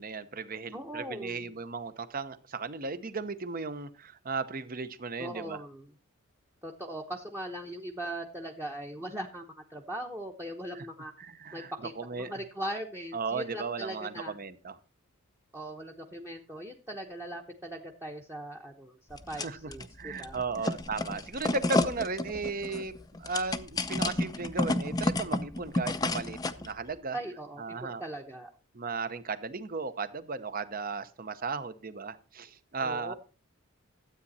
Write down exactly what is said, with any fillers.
Na 'yan privihil Oo. pribilehiyo mo yung mangutang sang sa kanila, eh, 'di gamitin mo yung, ah, privilege mo na yun, 'di ba? Oo. Totoo, kaso nga lang yung iba talaga ay wala ngang mga trabaho o kaya walang mga maipakitang Dokume mga requirements, oo, yun 'di ba lang walang talaga mga na dokumento. oo, walang dokumento, yun talaga lalapit talaga tayo sa ano, sa five Cs, 'di ba? Oo, tama. Siguro dagdag ko na rin, eh, ang pinakasimpleng gawin, eh, talagang mag-ipon kahit na maliit na halaga, Ay oo, ipon aha. talaga. Maaaring kada linggo o kada buwan o kada sumasahod, 'di ba? Ah Oo.